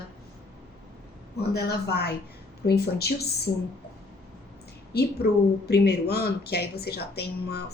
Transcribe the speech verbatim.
quando ela vai para o infantil cinco e para o primeiro ano, que aí você já tem uma